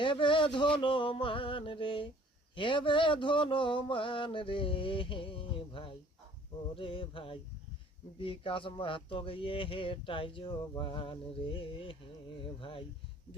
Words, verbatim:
হেবে ধনমান রে হেবে ধনমান রে হে ভাই ওরে ভাই বিকাশ মাহাতো হে টাই জবান রে হে ভাই।